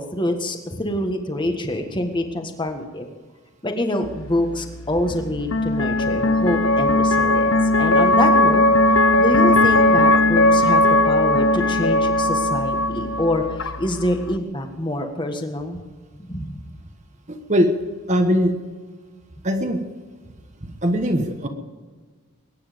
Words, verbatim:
truths through literature can be transformative. But you know, books also need to nurture hope and resilience. And on that note, do you think that books have the power to change society, or is their impact more personal? Well, I will. I think I believe uh,